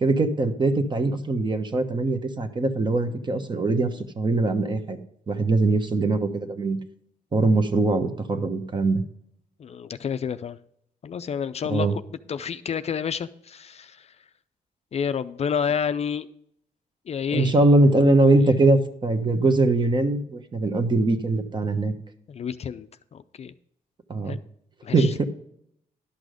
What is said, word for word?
كده كده الت- بدايه التعيين اصلا بيبقى من شهر تمانية تسعة كده، فاللي هو انا كده كده اصلا اوريدي هفصل شهرين بقى من اي حاجه. الواحد لازم يفصل دماغه كده بقى من حوار المشروع والتخرج والكلام ده. مم، ده كده كده فعلا. خلاص يعني ان شاء الله اه. كل- بالتوفيق كده كده يا باشا. ايه ربنا يعني. يا ان ايه. شاء الله نتقابل انا وانت ايه كده في جزر اليونان واحنا بنقضي الويكند بتاعنا هناك. الويكند اوكي. اه. حلو. ماشي.